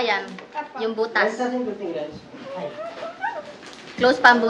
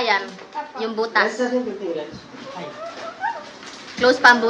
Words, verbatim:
Ayan, yung butas. Close pa ang butas.